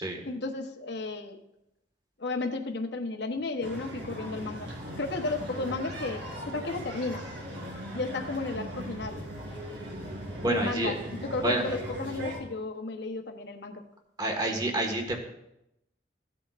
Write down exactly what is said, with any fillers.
Sí. Entonces, eh, obviamente pues yo me terminé el anime y de una fui corriendo el manga. Creo que es de los pocos mangas que hasta que se termina. Ya está como en el arco final. Bueno, ahí sí. Yo creo bueno, que es de los pocos animes que yo me he leído también el manga. Ahí, ahí sí, ahí sí te